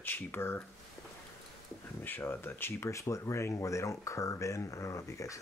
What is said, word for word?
cheaper, let me show it, the cheaper split ring where they don't curve in. I don't know if you guys can